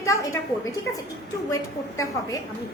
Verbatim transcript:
এটাও এটা করবে, ঠিক আছে? একটু ওয়েট করতে হবে, আমি